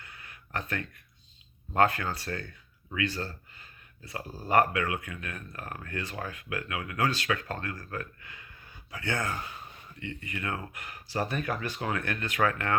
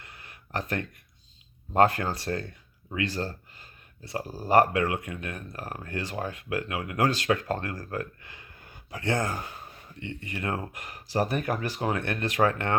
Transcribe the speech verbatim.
I think my fiance, Riza, is a lot better looking than um, his wife. But no, no disrespect to Paul Newman, but, but yeah, you, you know. So I think I'm just going to end this right now.